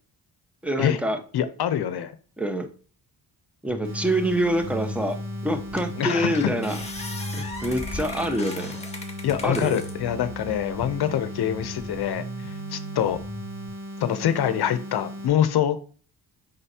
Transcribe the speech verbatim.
え、なんえ、か、いや、あるよね。うん。やっぱ中二病だからさ、うわ、かっけーみたいな、めっちゃあるよね。いや、わかる。ある。いや、なんかね、漫画とかゲームしててね、ちょっと、その世界に入った妄想